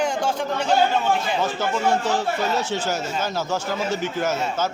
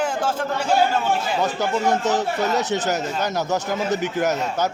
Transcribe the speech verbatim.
দশটা পর্যন্ত চলে শেষ হয়ে যায়, তাই না? দশটার মধ্যে বিক্রি হয়ে যায়।